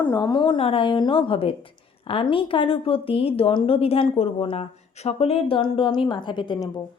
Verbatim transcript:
নমো নারায়ণো ভবেৎ। আমি কারুর প্রতি দণ্ডবিধান করব না, সকলের দণ্ড আমি মাথা পেতে নেব।